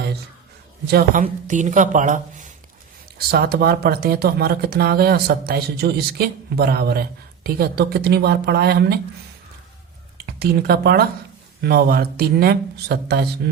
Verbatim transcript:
है। जब हम तीन का पाड़ा सात बार पढ़ते हैं तो हमारा कितना आ गया, सत्ताईस, जो इसके बराबर है। ठीक है, तो कितनी बार पढ़ा है हमने, तीन का पाड़ा नौ बार, तीन ने सत्ताईस,